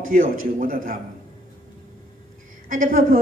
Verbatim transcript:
เที่ยวเชิงวัฒนธรรม And the purpose